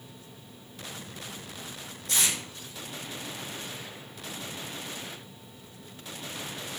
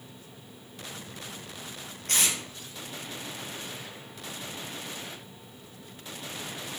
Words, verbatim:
(no speech)